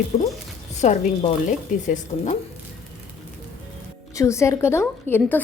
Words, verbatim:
ఇప్పుడు సర్వింగ్ బౌల్లోకి తీసేసుకుందాం. చూశారు కదా ఎంత